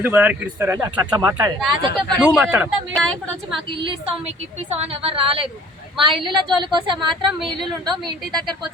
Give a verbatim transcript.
ఇస్తారని అట్లా అట్లా మాట్లాడే నువ్వు మాట్లాడ నాయకుడు వచ్చి మాకు ఇల్లు ఇస్తాం మీకు ఇప్పిస్తాం అని ఎవరు రాలేదు. మా ఇల్లుల జోలికి వస్తే మాత్రం మీ ఇల్లులు ఉండవు, మీ ఇంటి దగ్గరకు